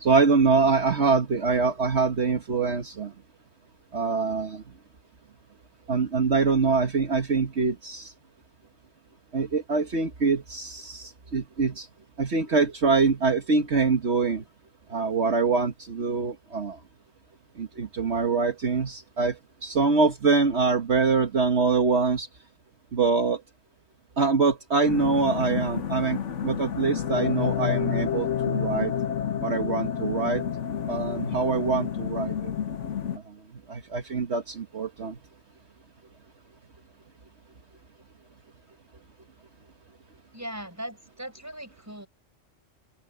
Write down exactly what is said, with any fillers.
So I don't know. I, I had the I, I had the influenza, uh, and and I don't know. I think I think it's I, I I think it's it, it's I think I try I think I'm doing uh, what I want to do uh, into, into my writings. I Some of them are better than other ones, but uh, but I know I am. I mean, but at least I know I am able to write what I want to write and how I want to write it. Um, I, I think that's important. Yeah, that's that's really cool.